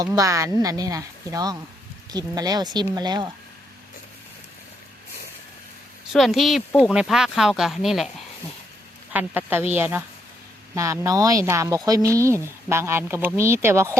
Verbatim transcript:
หอมหวานอันนี้นะพี่น้องกินมาแล้วชิมมาแล้วส่วนที่ปลูกในภาคเขากะนี่แหละนี่พันธุ์ปัตตาเวียเนาะน้ำน้อยน้ำบ่ค่อยมีบางอันก็บ่มีแต่ว่า